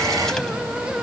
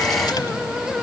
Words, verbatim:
(no speech)